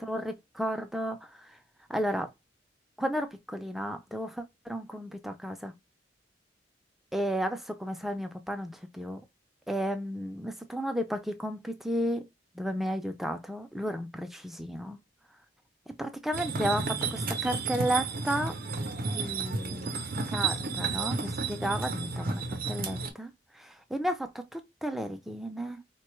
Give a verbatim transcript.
fatto un ricordo. Allora, quando ero piccolina devo fare un compito a casa e adesso, come sai, mio papà non c'è più. E, mm, è stato uno dei pochi compiti dove mi ha aiutato. Lui era un precisino e praticamente aveva fatto questa cartelletta di carta, no? Che spiegava, diventava una cartelletta e mi ha fatto tutte le righine